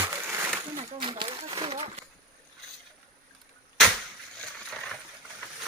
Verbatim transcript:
今日仲唔到，黑咗。